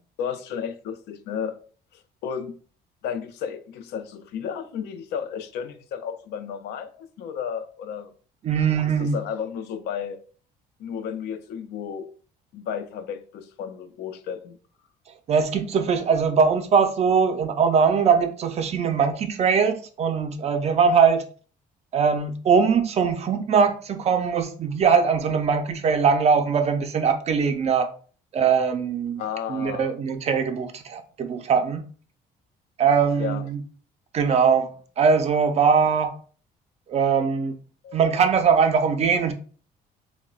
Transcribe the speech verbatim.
sowas ist schon echt lustig, ne? Und dann gibt es da, gibt's da so viele Affen, die dich da, stören die dich dann auch so beim normalen Essen oder, oder mm. ist das dann einfach nur so bei, nur wenn du jetzt irgendwo weiter weg bist von so Großstädten? Ja, es gibt so, also bei uns war es so, in Ao Nang, da gibt es so verschiedene Monkey Trails und äh, wir waren halt, ähm, um zum Foodmarkt zu kommen, mussten wir halt an so einem Monkey Trail langlaufen, weil wir ein bisschen abgelegener ähm, ah. ein Hotel gebucht, gebucht hatten. Ähm, ja. Genau, also war, ähm, man kann das auch einfach umgehen und